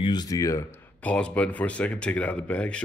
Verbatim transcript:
Use the uh, pause button for a second, take it out of the bag.